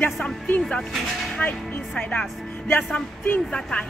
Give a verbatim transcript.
There are some things that we hide inside us. There are some things that are